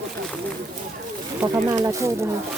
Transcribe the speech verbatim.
พอเขามาแล้วโทษเลย